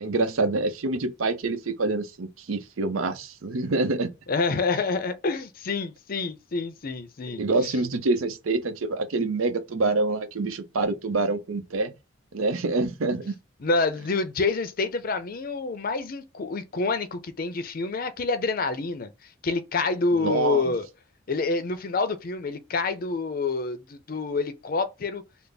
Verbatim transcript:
É engraçado, né? É filme de pai que ele fica olhando assim, que filmaço. Sim, sim, sim, sim, sim. Igual os filmes do Jason Statham, tipo, aquele mega tubarão lá que o bicho para o tubarão com o pé, né? Na, do Jason Statham, pra mim, o mais inco- o icônico que tem de filme é aquele Adrenalina, que ele cai do... Nossa. Ele, ele- no final do filme, ele cai do, do, do helicóptero,